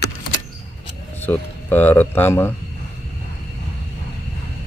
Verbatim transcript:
shoot pertama.